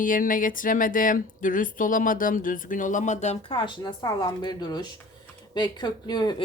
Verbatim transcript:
yerine getiremedim, dürüst olamadım, düzgün olamadım. Karşına sağlam bir duruş ve köklü